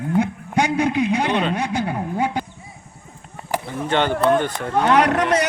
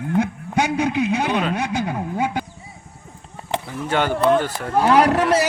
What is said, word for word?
அஞ்சாவது பந்து சரி.